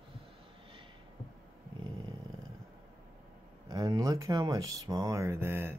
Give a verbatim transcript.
Yeah. And look how much smaller that